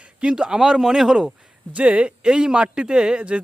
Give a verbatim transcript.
কিন্তু আমার মনে হলো যে এই মাঠটিতে যে